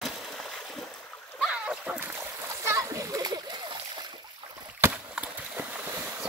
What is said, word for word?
Stop.